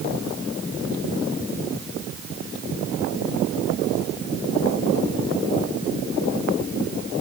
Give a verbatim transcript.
(no speech)